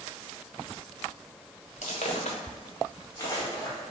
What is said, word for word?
(no speech)